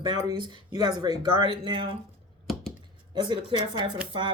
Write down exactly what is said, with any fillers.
boundaries. You guys are very guarded now. Let's get a clarifier for the five